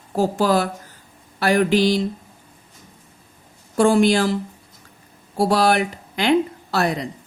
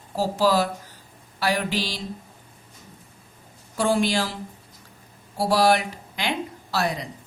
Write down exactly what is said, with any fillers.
Copper, iodine, chromium, cobalt and iron.